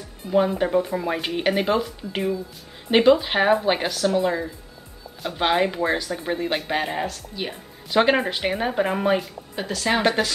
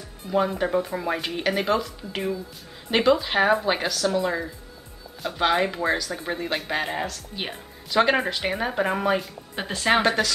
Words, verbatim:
one, they're both from Y G, and they both do, they both have like a similar a vibe where it's like really like badass. Yeah. So I can understand that, but I'm like, but the sound, but the